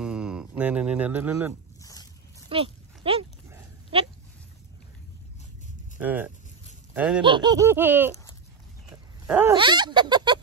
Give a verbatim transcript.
อืมเนี่ยเนี่ยเนี่ยเล่นเล่นเล่นนี่เล่นเล่นเออเออเนี่ย